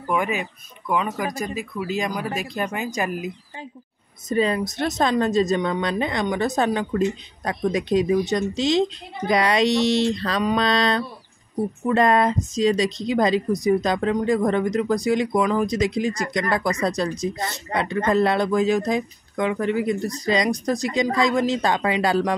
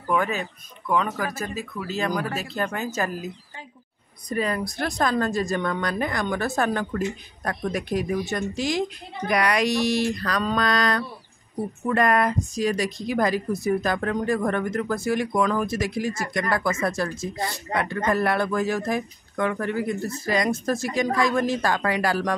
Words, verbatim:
ପରେ କ'ଣ କରିଛନ୍ତି ଖୁଡ଼ି ଆମର ଦେଖିବା ପାଇଁ ଚାଲିଲି। ଶ୍ରେୟାଂଶର ସାନ ଜେଜେମା ମାନେ ଆମର ସାନ ଖୁଡ଼ି ତାକୁ ଦେଖେଇ ଦେଉଛନ୍ତି ଗାଈ ହାମା କୁକୁଡ଼ା ସିଏ ଦେଖିକି ଭାରି ଖୁସି ହଉ। ତାପରେ ମୁଁ ଟିକେ ଘର ଭିତରୁ ପଶିଗଲି କ'ଣ ହେଉଛି ଦେଖିଲି ଚିକେନଟା କଷା ଚାଲିଛି ପାଟିରୁ ଖାଲି ଲାଳ ବୋହି ଯାଉଥାଏ କ'ଣ କରିବି କିନ୍ତୁ ଶ୍ରେୟାଂଶ ତ ଚିକେନ ଖାଇବନି ତା ପାଇଁ ଡାଲମା